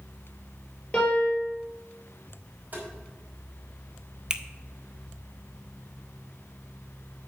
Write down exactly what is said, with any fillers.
(no speech)